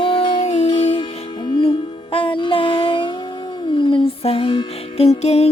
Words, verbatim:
หนุ่มอะไรมันใส่กางเกง